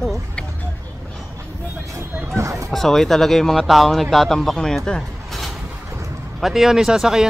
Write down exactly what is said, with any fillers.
Oh. Pasaway talaga yung mga taong nagtatambak na ito. Pati yun, isasakyan